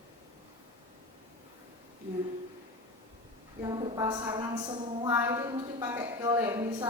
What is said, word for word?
Ya. Yang berpasangan semua itu mesti pakai kiolem. Misal